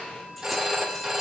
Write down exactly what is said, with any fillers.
(no speech)